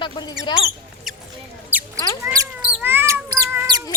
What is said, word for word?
ಬಂದಿದ್ದೀರಾ?